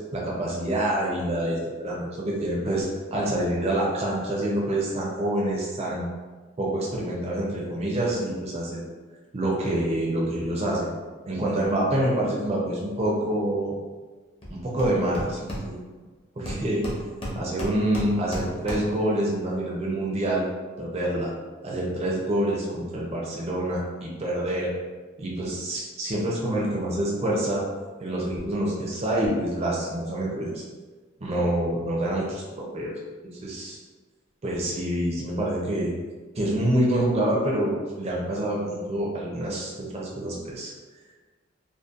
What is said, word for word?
la capacidad y la, la mucho que tienen pues al salir a la cancha siendo pues tan jóvenes, tan poco experimentados entre comillas y pues hacer lo que, lo que ellos hacen. En cuanto a Mbappé, me parece que Mbappé es un poco, un poco de malas, porque hacer, un, hacer tres goles en la final del mundial, perderla, hacer tres goles contra el Barcelona y perder, y pues siempre es como el que más se esfuerza en los equipos en los que está y pues lastimosamente pues, no, no gana muchos trofeos. Entonces, pues sí, sí me parece que, que es un muy buen jugador, pero le han pasado algunas otras cosas pues